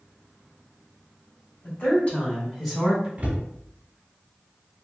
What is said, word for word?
The third time his heart began to beat.